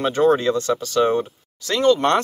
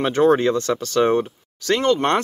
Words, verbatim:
majority of this episode. Seeing old monsters